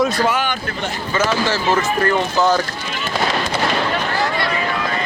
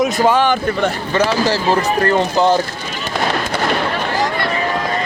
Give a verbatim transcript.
Schwarte, Brandenburgs Triumphpark.